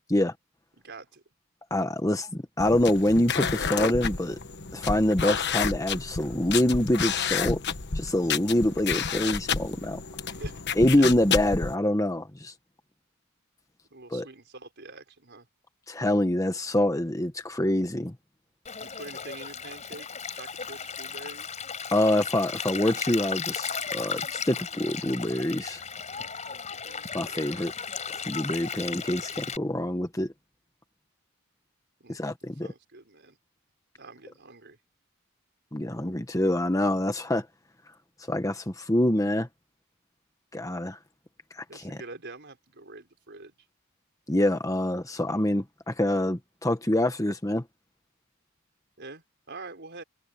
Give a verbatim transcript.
Yeah. You got to. Uh, listen, I don't know when you put the salt in, but find the best time to add just a little bit of salt. Just a little, like a very small amount. Maybe in the batter. I don't know. Just a little but, sweet and salty action, huh? Telling you, that salt, it, it's crazy. You put anything in your pancake? Chocolate chips, blueberries? Uh, if I if I were to, I would just uh, stick with blueberries. My favorite. Blueberry pancakes, can't go wrong with it. At least I think that. Sounds good, man. Now I'm getting hungry. I'm getting hungry too. I know. That's why. So I got some food, man. Gotta. I That's can't. That's a good idea. I'm gonna have to go raid the fridge. Yeah. Uh. So I mean, I could uh, talk to you after this, man. Yeah. All right. Well, hey.